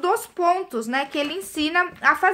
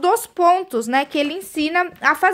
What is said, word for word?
dos pontos, né, que ele ensina a fazer.